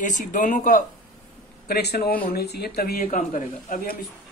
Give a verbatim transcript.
AC दोनों का connection on होने चाहिए, तभी ये काम करेगा। अभी हम इस